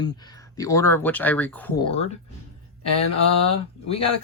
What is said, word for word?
the order of which I record. And uh, we got a